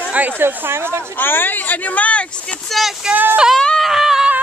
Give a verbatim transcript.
All right, so climb a bunch of trees. All right, on your marks, get set, go! Ah!